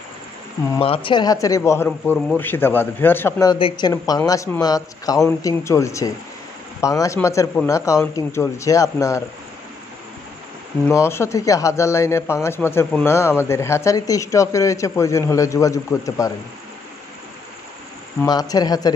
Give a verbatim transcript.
মাছের hatchery Baharampur Murshidabad. Viewers, আপনারা দেখছেন পাঙাশ মাছ কাউন্টিং চলছে। পাঙাশ মাছের পোনা কাউন্টিং চলছে। আপনার নশো থেকে হাজার লাইনে পাঙাশ মাছের পোনা আমাদের হ্যাচারিতে স্টকে রয়েছে। প্রয়োজন হলে যোগাযোগ করতে পারেন। মাছের হ্যাচারি